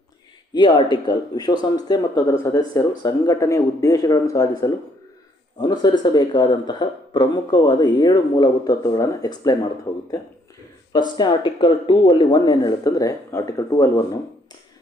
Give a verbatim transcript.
ಈ ಆರ್ಟಿಕಲ್ ವಿಶ್ವಸಂಸ್ಥೆ ಮತ್ತು ಅದರ ಸದಸ್ಯರು ಸಂಘಟನೆಯ ಉದ್ದೇಶಗಳನ್ನು ಸಾಧಿಸಲು ಅನುಸರಿಸಬೇಕಾದಂತಹ ಪ್ರಮುಖವಾದ ಏಳು ಮೂಲಭೂತ ತತ್ವಗಳನ್ನು ಎಕ್ಸ್ಪ್ಲೈನ್ ಮಾಡ್ತಾ ಹೋಗುತ್ತೆ. ಫಸ್ಟ್ನೇ ಆರ್ಟಿಕಲ್ ಟೂ ಅಲ್ಲಿ ಒನ್ ಏನು ಹೇಳುತ್ತಂದರೆ, ಆರ್ಟಿಕಲ್ ಟೂ ಅಲ್ಲಿ ಒನ್ನು